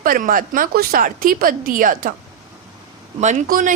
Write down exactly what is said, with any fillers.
परमात्मा को सारथी पद दिया था, मन को नहीं।